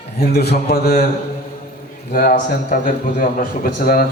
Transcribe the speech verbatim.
হিন্দু সম্প্রদায়ের যারা আছেন তাদের প্রতি আমরা শুভেচ্ছা জানাচ্ছি।